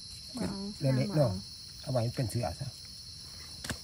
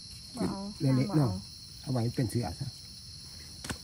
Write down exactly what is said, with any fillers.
นั่นนี่เนาะเอาไว้เป็นเสือซะ